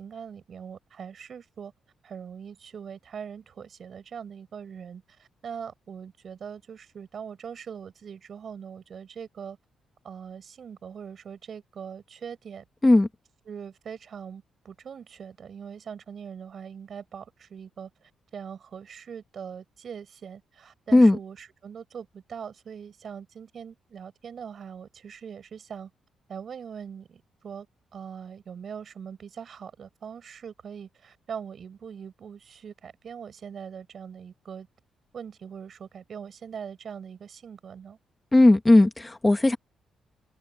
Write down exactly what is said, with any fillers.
情感里面，我还是说很容易去为他人妥协的这样的一个人。那我觉得就是当我正视了我自己之后呢，我觉得这个呃性格或者说这个缺点嗯，是非常不正确的，因为像成年人的话，应该保持一个这样合适的界限，但是嗯，我始终都做不到。所以像今天聊天的话，我其实也是想来问一问你说，呃，有没有什么比较好的方式可以让我一步一步去改变我现在的这样的一个问题，或者说改变我现在的这样的一个性格呢？嗯嗯，我非常